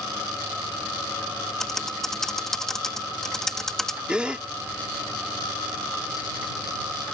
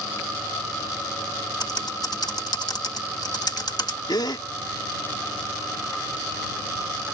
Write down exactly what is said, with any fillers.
(no speech)